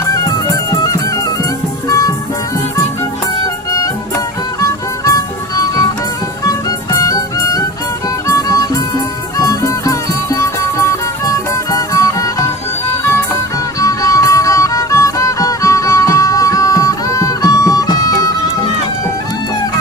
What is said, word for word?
(no speech)